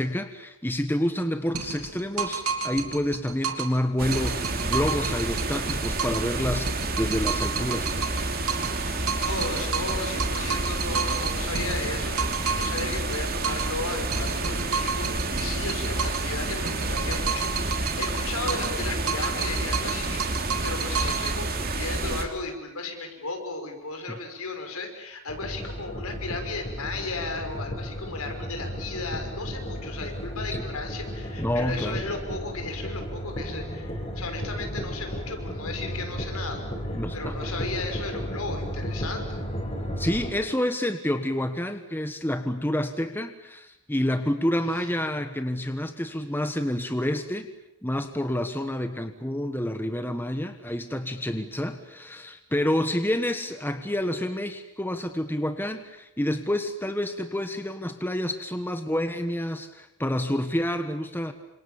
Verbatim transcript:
Y si te gustan deportes extremos, ahí puedes también tomar vuelos, globos aerostáticos para verlas desde las alturas. Algo así como una pirámide maya o algo así como el árbol de la vida, no sé mucho, o sea, disculpa la ignorancia, no, pero eso claro. es lo poco que eso es lo poco que sé. O sea, honestamente no sé mucho, por no decir que no sé nada, no pero está. no sabía eso de los globos, interesante. Sí, eso es en Teotihuacán, que es la cultura azteca, y la cultura maya que mencionaste, eso es más en el sureste, más por la zona de Cancún, de la Ribera Maya, ahí está Chichén Itzá. Pero si vienes aquí a la Ciudad de México, vas a Teotihuacán y después tal vez te puedes ir a unas playas que son más bohemias para surfear. Me gusta